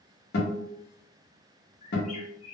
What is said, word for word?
(no speech)